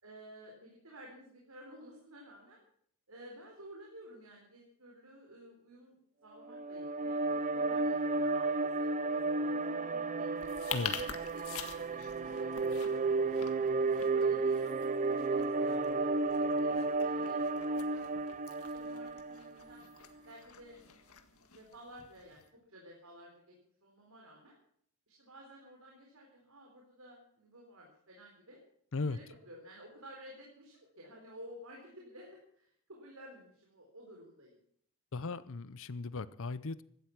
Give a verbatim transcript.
Eee, birlikte verdiğimiz bir karar olmasına rağmen, eee, ben zorlanıyorum yani bir türlü, ııı, uyum sağlamakla ilgili. Bilmiyorum o konuda aynı hissettiğini hissediyor musun? Hani, Evet. eee, ne gibi düşünüyorsun bu konuda? Eee, söylediğin mesela fikir, eee, onların üzerinden belki de defalarca yani çokça defalarca geçmiş olmama rağmen, işte, bazen oradan geçerken, "A, burada da, hani, bu varmış." falan gibi şeylere Evet. kapılıyorum. Yani o kadar reddetmişim ki, hani, o marketi bile kabullenmemişim. O o durumdayım. Daha, ımm, şimdi bak aidiyet